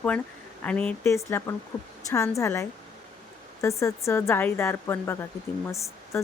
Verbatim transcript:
पण आणि टेस्टला पण खूप छान झाला आहे. तसंच जाळीदार पण बघा किती मस्त